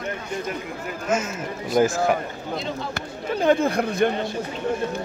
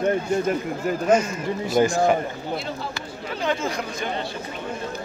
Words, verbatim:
لا جا داك الزود غير الله يسخر كل هذا يخرجها.